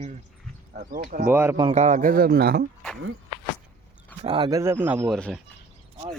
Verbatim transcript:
બોર પણ કાળા ગજબ ના હો, કાળા ગજબ ના બોર છે.